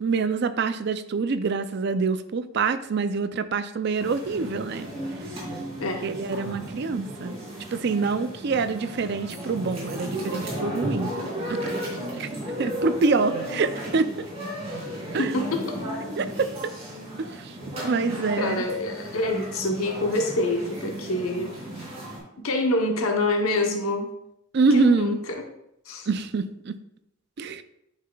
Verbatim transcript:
Menos a parte da atitude, graças a Deus, por partes, mas em outra parte também era horrível, né? Porque ele era uma criança. Tipo assim, não que era diferente pro bom, era diferente pro ruim. Pro pior. Mas é... Cara, é isso, ri com respeito, porque... Quem nunca, não é mesmo? Uhum. Quem nunca?